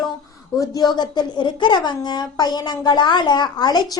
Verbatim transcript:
உத்தியோகத்தில் இருக்கிறவங்க பயணங்களால அலைச்சல்